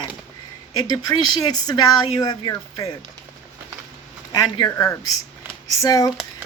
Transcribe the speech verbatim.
It depreciates the value of your food and your herbs. So